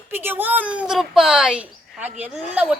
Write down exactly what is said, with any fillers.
ಕಪ್ಪಿಗೆ ಒಂದು ರೂಪಾಯಿ ಹಾಗೆಲ್ಲ